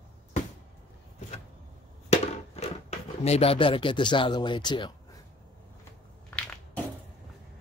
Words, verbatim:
Maybe I better get this out of the way too.